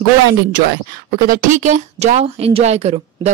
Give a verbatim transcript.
Go and enjoy. वो कहता ठीक है जाओ एंजॉय करो।